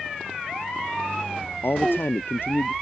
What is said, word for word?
All the time it continued